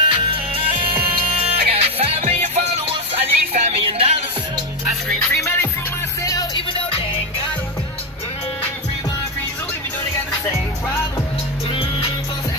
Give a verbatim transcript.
I got five million followers, I need five million dollars. I scream free money for myself, even though they ain't got them. Mm, free my free zoo, even though they got the same problem.